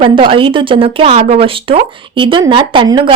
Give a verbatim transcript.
ಒಂದು ಐದು ಜನಕ್ಕೆ ಆಗುವಷ್ಟು ಇದನ್ನ ತಣ್ಣಗ